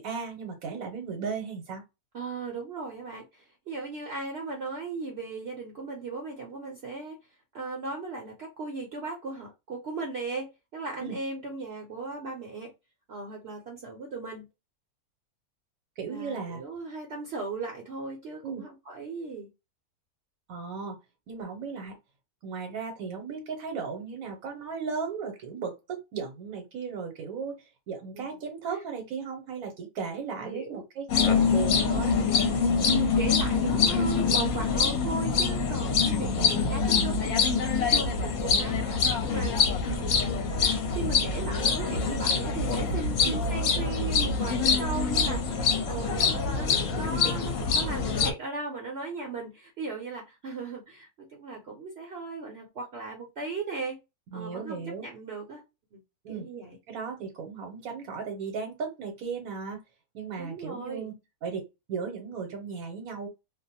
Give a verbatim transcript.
A nhưng mà kể lại với người B hay sao? Ờ, đúng rồi á bạn. Ví dụ như ai đó mà nói gì về gia đình của mình thì bố mẹ chồng của mình sẽ, ờ, nói với lại là các cô dì chú bác của họ của của mình nè, tức là anh Ừm. em trong nhà của ba mẹ, ờ, hoặc là tâm sự với tụi mình. Kiểu như Là, là kiểu, hay tâm sự lại thôi chứ cũng ừm. hông có ý gì. Ờ, nhưng mà hổng biết là ngoài ra thì hổng biết cái thái độ như thế nào, có nói lớn rồi, kiểu, bực tức giận này kia, rồi, kiểu, giận cá chém thớt đồ này kia hông? Hay là chỉ kể lại với một Hiểu. cái khuôn mặt buồn thôi? Kể lại nó vòng vằng lên thôi chứ còn cái việc mà giận cá chém thớt thì mình mình chưa bao giờ kể lại cả. Nhưng mà khi mà kể lại những cái chuyện như vậy á thì sẽ xinh xinh xang xang như một vài năm sau như là, ờ, nó nó nó làm người khác ở đâu mà nó nói nhà mình. Ví dụ như là nói chung là cũng sẽ hơi, gọi là, quặt lại một tí nè, ờ, Hiểu, vẫn hông chấp hiểu. nhận được á, ừm, kiểu Ừm, như vậy. cái đó thì cũng hổng tránh khỏi tại vì đang tức này kia nè. Nhưng mà, Đúng kiểu như, rồi. vậy thì giữa những người trong nhà với nhau